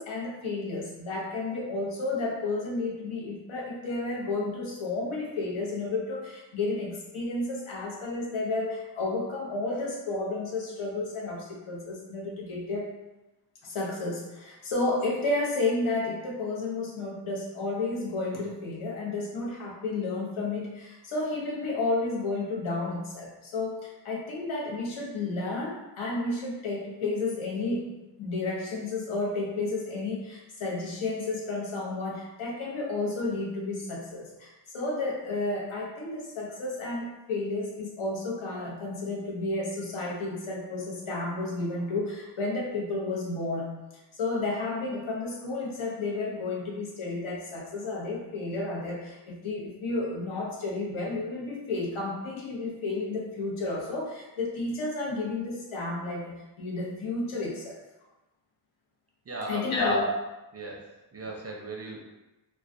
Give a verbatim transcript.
and the failures that can be also that person need to be if, if they were going through so many failures in order to gain experiences as well as they were overcome all these problems and struggles and obstacles in order to get their success. So if they are saying that if the person was not does always going to the failure and does not have been learned from it, so he will be always going to down himself. So I think that we should learn and we should take places any directions or take places any suggestions from someone that can be also lead to his success. So the uh, I think the success and failures is also ca- considered to be a society itself was a stamp was given to when the people was born. So they have been from the school itself they were going to be studied that success are there, failure are there. If you if you not study well, you will be fail completely. You will fail in the future also. The teachers are giving the stamp like you the future itself. I Yeah, think. Yeah. Yes, you have said very